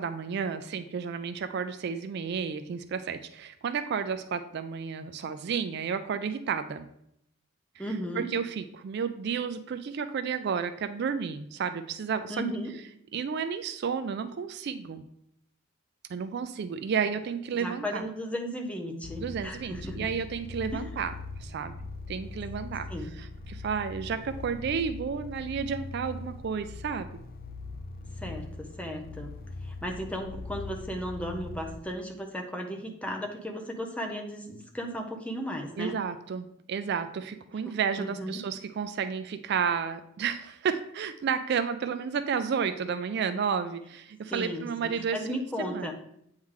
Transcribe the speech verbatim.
da manhã, sim, porque eu geralmente acordo seis e meia, quinze para sete. Quando eu acordo às quatro da manhã sozinha, eu acordo irritada. Porque Uhum. eu fico, meu Deus, por que que eu acordei agora? Eu quero dormir, sabe? Eu precisava, só que, Uhum. e não é nem sono, eu não consigo. Eu não consigo. E aí eu tenho que Acorda no levantar. duzentos e vinte. duzentos e vinte. E aí eu tenho que levantar, sabe? Tenho que levantar. Sim, Porque fala, "Ah, já que eu acordei, vou ali adiantar alguma coisa, sabe?" certo, certo. Mas então, quando você não dorme o bastante, você acorda irritada, porque você gostaria de des descansar um pouquinho mais, né? Exato, exato. Eu fico com inveja das Uhum. pessoas que conseguem ficar na cama pelo menos até às oito da manhã, nove. Eu falei para o Sim, meu sim. marido Mas esse fim me de semana. conta